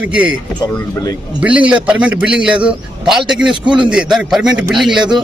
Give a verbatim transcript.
Building building లేదు, permanent building లేదు. Polytechnic school ఉంది, దానికి పర్మనెంట్ బిల్డింగ్ లేదు.